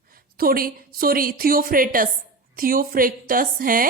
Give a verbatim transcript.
थोड़ी सॉरी थियोफ्रेटस थियोफ्रेटस है